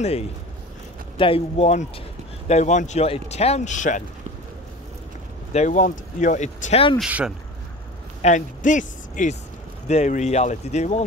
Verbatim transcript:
They want, they want your attention. They want your attention. And this is the reality. They want